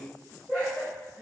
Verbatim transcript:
(no speech)